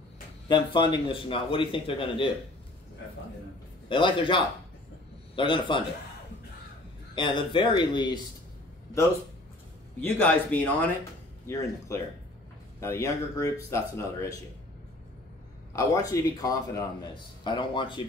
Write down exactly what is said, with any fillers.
them funding this or not, what do you think they're going to do? They like their job. They're going to fund it. And at the very least, those, you guys being on it, you're in the clear. Now the younger groups, that's another issue. I want you to be confident on this. I don't want you